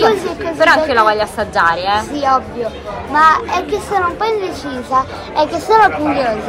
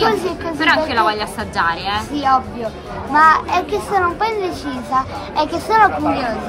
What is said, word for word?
Così, così, però anche io la voglio assaggiare, eh. Sì, ovvio. Ma è che sono un po' indecisa, è che sono curiosa.